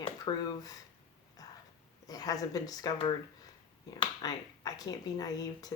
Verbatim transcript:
can't prove, uh, it hasn't been discovered. You know, I, I can't be naive to